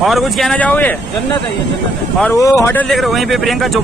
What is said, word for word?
और कुछ कहना चाहोगे? जन्नत है ये, जन्नत है। और वो होटल देख रहे हो वहीं पे प्रियंका चोपड़ा